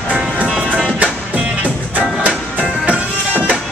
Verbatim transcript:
(no speech)